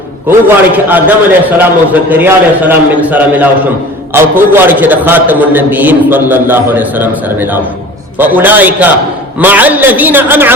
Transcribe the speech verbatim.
کو غواړي چې آدم علیه السلام او زکریا علیه السلام من سره ملاو شم او کو غواړي چې د خاتم النبیین صلی الله علیه وسلم سره ملاو شم فاولئک مع الذین انعم